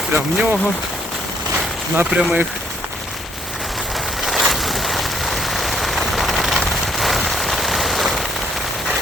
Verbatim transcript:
прямо в нього на прямих.